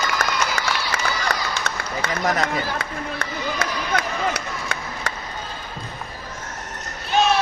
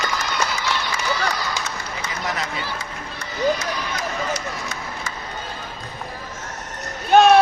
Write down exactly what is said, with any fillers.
Pengen mana, Pin?